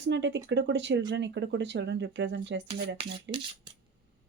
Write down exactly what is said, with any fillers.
చూసినట్టయితే ఇక్కడ కూడా చిల్డ్రన్, ఇక్కడ కూడా చిల్డ్రన్ రిప్రజెంట్ చేస్తుంది డెఫినెట్లీ.